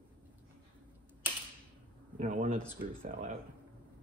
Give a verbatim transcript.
No, one of the screws fell out.